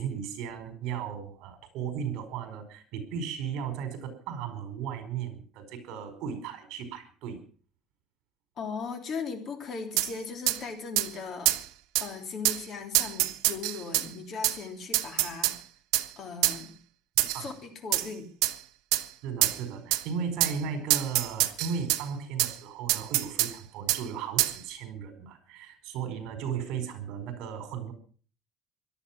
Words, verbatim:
李箱要呃托运的话呢，你必须要在这个大门外面的这个柜台去排队。哦，就是你不可以直接就是带着你的呃行李箱上游轮，你就要先去把它呃送去托运。是的，是的，因为在那个，因为当天的时候呢，会有非常多人，就有好几千人嘛，所以呢就会非常的那个混乱。